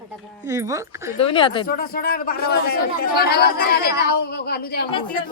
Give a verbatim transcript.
ही बघ दोन्ही हातात